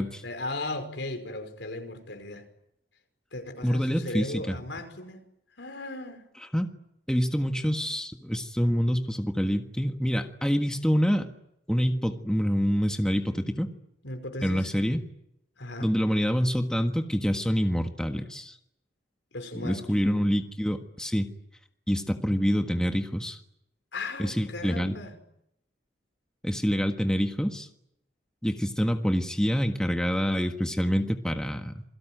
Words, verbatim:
Eh, Ah, ok, para buscar la inmortalidad. ¿Te pasas tu Mortalidad cerebro a física. máquina? Ah, Ajá. He visto muchos estos mundos posapocalípticos. Mira, he visto una, una hipo- una- un escenario hipotético ¿una en una hipótesis? serie donde la Ajá, humanidad avanzó tanto que ya son inmortales. los humanos. Descubrieron un líquido, sí, y está prohibido tener hijos. Ah, Es ilegal. caramba. Es ilegal tener hijos y existe una policía encargada especialmente para